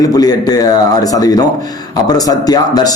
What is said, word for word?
ஏழு புள்ளி எட்டு ஆறு சதவீதம். அப்புறம் சத்யா, தர்ஷன்